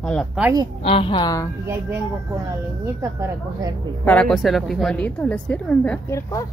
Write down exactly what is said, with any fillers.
a la calle. Ajá. Y ahí vengo con la leñita para cocer frijolitos. Para cocer los frijolitos, ¿le sirven, vea? Cualquier cosa.